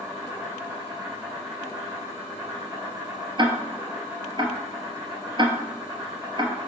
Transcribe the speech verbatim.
(no speech)